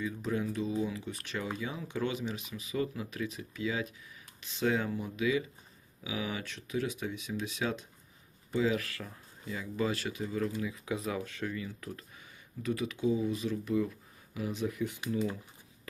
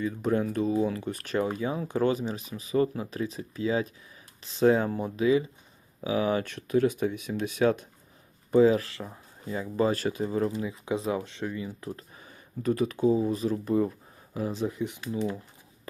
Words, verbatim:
Від бренду Longus Chaoyang, розмір сімсот на тридцять п'ять. Це модель чотириста вісімдесят один. Як бачите, виробник вказав, що він тут додатково зробив захисну